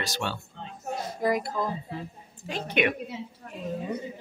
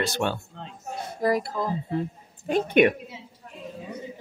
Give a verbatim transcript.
as well. Very cool. Mm-hmm. Thank you.